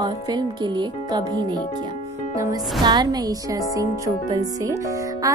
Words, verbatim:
और फिल्म के लिए कभी नहीं किया। नमस्कार, मैं ईशा सिंह ट्रूपल से।